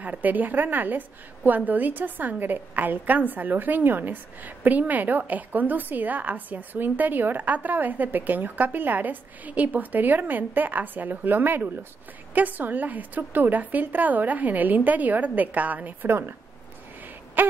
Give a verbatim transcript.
arterias renales, cuando dicha sangre alcanza los riñones, primero es conducida hacia su interior a través de pequeños capilares y posteriormente hacia los glomérulos, que son las estructuras filtradoras en el interior de cada nefrona.